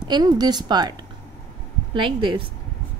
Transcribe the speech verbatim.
in this part like this.